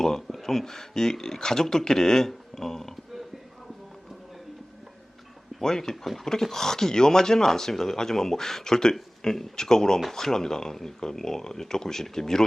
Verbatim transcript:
좀 이 가족들끼리 어, 뭐 이렇게 그렇게 크게 위험하지는 않습니다. 하지만 뭐 절대 즉각으로 하면 큰일 납니다. 그러니까 뭐 조금씩 이렇게 밀어